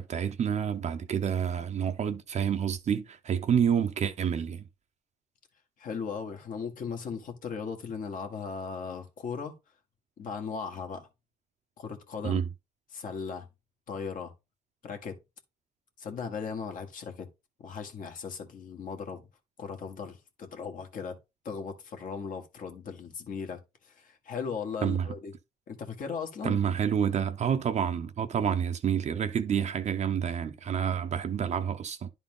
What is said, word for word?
بتاعتنا بعد كده نقعد، فاهم قصدي؟ هيكون يوم كامل يعني. حلو أوي. احنا ممكن مثلا نحط الرياضات اللي نلعبها كورة بأنواعها بقى: كرة قدم، مم. سلة، طايرة، راكت. صدق بقالي ياما ما لعبتش راكت، وحشني إحساس المضرب، كرة تفضل تضربها كده تخبط في الرملة وترد لزميلك. حلوة والله طب اللعبة دي. أنت فاكرها طب أصلا؟ ما حلو ده، اه طبعا اه طبعا يا زميلي، الراكت دي حاجة جامدة يعني، انا بحب العبها اصلا.